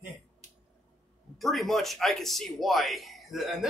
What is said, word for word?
pretty much I could see why. And